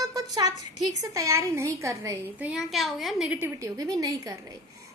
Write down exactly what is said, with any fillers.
कुछ साथ ठीक से तैयारी नहीं कर रहे, तो यहाँ क्या हो गया, नेगेटिविटी हो गई, भी नहीं कर रहे।